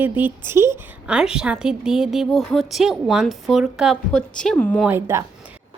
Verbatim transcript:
দিচ্ছি আর সাথে দিয়ে দিব হচ্ছে ওয়ান ফোর কাপ হচ্ছে ময়দা।